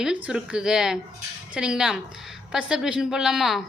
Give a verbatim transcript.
சுருக்குக. சரிங்களா? First subdivision போடலாமா?